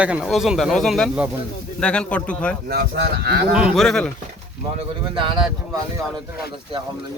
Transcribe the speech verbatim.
দেখেন ওজন দেন ওজন দেন দেখেন কতটুক হয় না স্যার ঘুরে ফেলেন মনে করিবেন না আড়া একটু মানে অনেক পঞ্চাশ টাকা কম